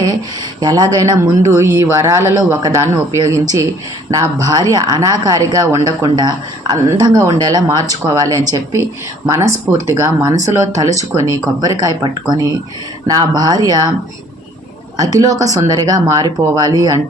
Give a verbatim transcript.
ఎలాగైనా ముందు ఈ వరాలలో ఒకదాన్ని ఉపయోగించి నా భార్య అనాకారిగా ఉండకుండా అందంగా ఉండేలా మార్చుకోవాలి అని చెప్పి మనస్ఫూర్తిగా మనసులో తలుచుకొని కొబ్బరికాయ పట్టుకొని నా భార్య అతిలోక సుందరిగా మారిపోవాలి అంటూ